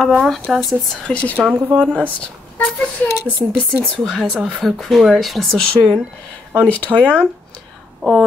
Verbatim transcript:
Aber da es jetzt richtig warm geworden ist, das ist ein bisschen zu heiß, aber voll cool. Ich finde das so schön. Auch nicht teuer. Und